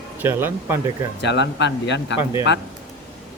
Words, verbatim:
Jalan Pandekan. Jalan Pandian Gang Pandian. empat